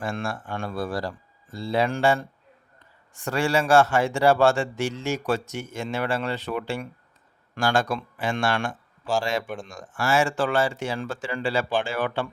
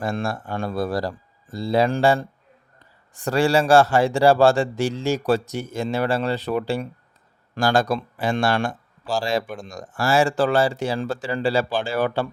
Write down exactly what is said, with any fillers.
എന്ന് ആണ് വിവരം. ലണ്ടൻ, ശ്രീലങ്ക, ഹൈദരാബാദ്, ദില്ലി, കൊച്ചി എന്നിവിടങ്ങളിൽ ഷൂട്ടിംഗ് നടക്കും എന്നാണ് പറയപ്പെടുന്നത്. ആയിരത്തി തൊള്ളായിരത്തി എൺപത്തി രണ്ടിലെ പടയോട്ടം